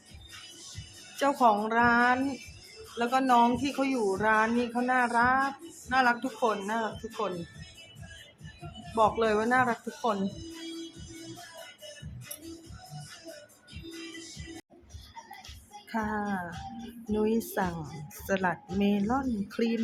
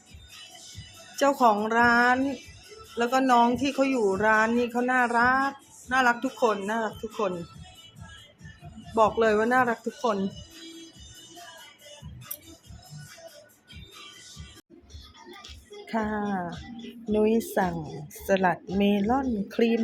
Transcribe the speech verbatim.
เจ้าของร้านแล้วก็น้องที่เขาอยู่ร้านนี้เขาน่ารักน่ารักทุกคนน่ารักทุกคนบอกเลยว่าน่ารักทุกคนค่ะนุ้ยสั่งสลัดเมลอนครีม